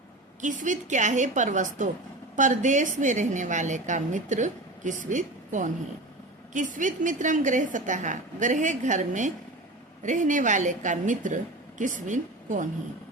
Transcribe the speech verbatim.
किस्वित क्या है परवस्तो, परदेश में रहने वाले का मित्र किस्वित कौन है। किस्वित मित्रम गृहस्थः, गृह घर में रहने वाले का मित्र किस्विन कौन है।